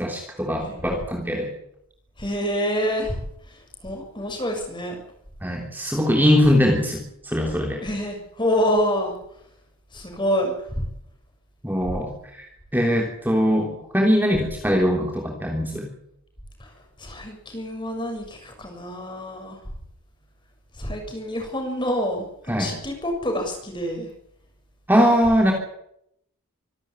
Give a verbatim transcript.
クラシックとかバック関係で。へえ、お面白いですね。はい、すごく韻踏んでるんですよ、それはそれで。へえ、ほー、すごい。もう、えーっと、他に何か聞かれる音楽とかってあります？最近は何聞くかな。最近日本のはい。シティポップが好きで、あー、ラ